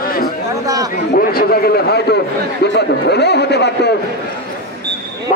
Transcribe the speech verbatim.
গোল সোজা গেলে হয়তো বিপদ হলেও হতে পারত।